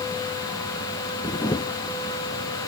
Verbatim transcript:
(no speech)